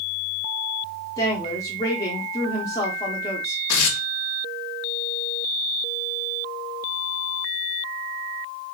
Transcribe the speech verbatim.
Danglers, raving, threw himself on the goats.